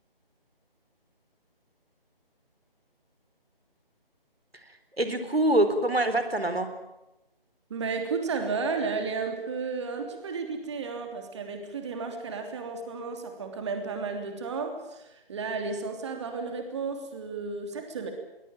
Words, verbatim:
Et du coup, euh, comment elle va ta maman? Bah écoute, ça va, là, elle est un peu, un petit peu dépitée, hein, parce qu'avec toutes les démarches qu'elle a à faire en ce moment, ça prend quand même pas mal de temps. Là, elle est censée avoir une réponse euh, cette semaine.